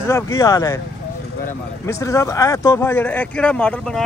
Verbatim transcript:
साहब की हाल है मिस्टर साहब ए तोहफा जेड़ा ए केड़ा मॉडल बना